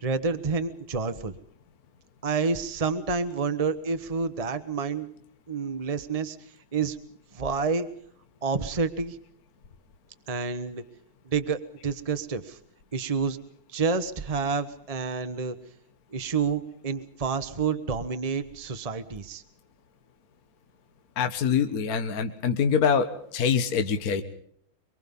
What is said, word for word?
rather than joyful. I sometimes wonder if uh, that mindlessness is why obscenity and dig- disgustive issues just have an uh, issue in fast food dominate societies. Absolutely. And, and, and think about taste education.